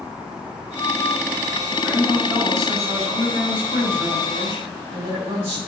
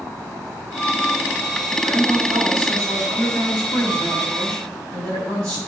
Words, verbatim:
I don't know, it says uh, three minutes free, and then it runs